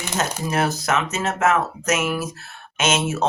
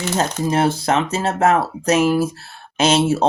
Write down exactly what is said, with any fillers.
You have to know something about things, and you